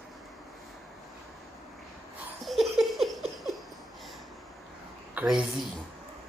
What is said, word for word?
Crazy.